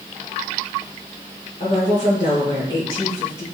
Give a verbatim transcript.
Arrival from Delaware, eighteen fifty.